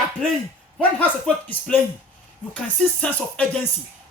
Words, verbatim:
are playing. When House of Folk is playing, you can see sense of urgency.